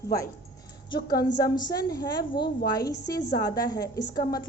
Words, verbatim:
Y. जो consumption है वो वाई से ज़्यादा है, इसका मतलब